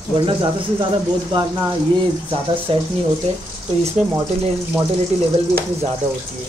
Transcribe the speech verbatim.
वरना ज़्यादा से ज़्यादा बहुत बार ना ये ज़्यादा सेट नहीं होते, तो इसमें मोटिलिटी मोटिलिटी लेवल भी इसमें ज़्यादा होती है।